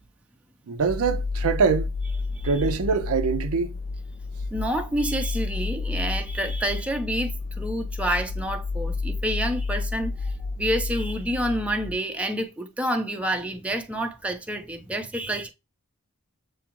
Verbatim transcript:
Does that threaten traditional identity? Not necessarily. Uh, tr- culture beats through choice, not force. If a young person wears a hoodie on Monday and a kurta on Diwali, that's not culture day. That's a culture.